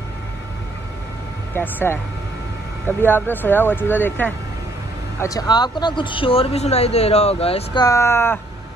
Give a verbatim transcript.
कैसा है? कभी आपने सोया हुआ चूजा देखा है? अच्छा, आपको ना कुछ शोर भी सुनाई दे रहा होगा। इसका